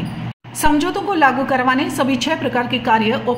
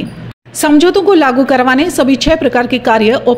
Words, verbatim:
समझौतों को लागू करवाने सभी छह प्रकार के कार्य